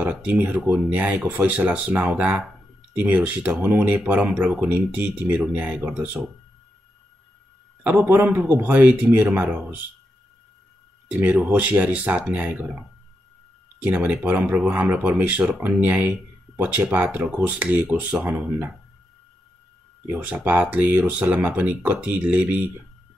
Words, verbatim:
तर तिमीहरूको न्यायको फैसला सुनाउँदा तिमीहरूसित हुनुहुने परमप्रभुको निम्ति तिमीहरू न्याय गर्दछौ। अब परमप्रभुको भय तिमीहरूमा रहोस्। तिमीहरू होशियारी साथ न्याय गर, किनभने परमप्रभु हाम्रो परमेश्वर अन्याय, पक्षपात र घुस लिएको सहनुहुन्न। यहोशापातले यरुशलेममा पनि कति लेवी